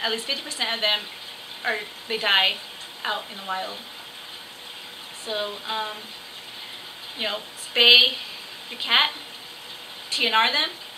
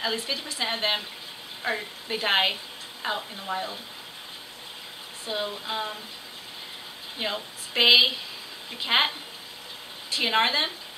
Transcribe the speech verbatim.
At least fifty percent of them are, they die out in the wild. So, um, you know, spay your cat, T N R them,